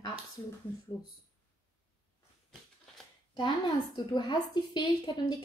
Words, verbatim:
absoluten Fluss. Dann hast du, du hast die Fähigkeit und die